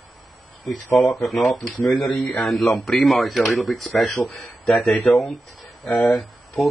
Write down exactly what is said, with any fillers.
with Pfallacher-Nahtels Mülleri and Lamprima is a little bit special that they don't uh,